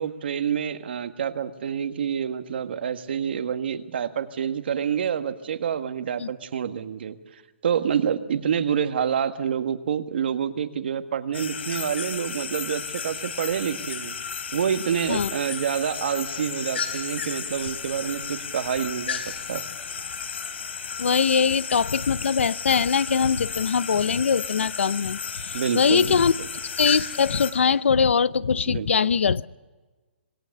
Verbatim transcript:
तो ट्रेन में अ, क्या करते हैं कि मतलब ऐसे ही वहीं डायपर चेंज करेंगे और बच्चे का, और वहीं डायपर छोड़ देंगे। तो मतलब इतने बुरे हालात हैं लोगों को लोगों के, कि जो है पढ़ने लिखने वाले लोग, मतलब जो अच्छे खासे पढ़े लिखे हैं, वो इतने हाँ। अ, ज्यादा आलसी हो जाते हैं कि मतलब उनके बारे में कुछ कहा ही नहीं जा सकता। वही है, ये टॉपिक मतलब ऐसा है ना कि हम जितना बोलेंगे उतना कम है। वही बिल्कुल है कि हम बिल्कुल। कुछ कई स्टेप्स उठाएं थोड़े और, तो कुछ ही क्या बिल्कुल। ही कर सकते